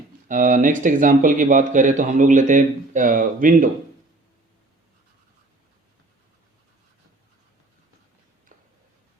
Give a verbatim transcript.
Next example की बात करें तो हम लोग लेते हैं विंडो।